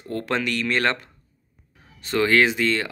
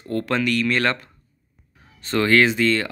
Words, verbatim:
open the email up. So here's the